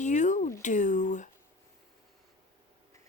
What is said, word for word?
you do?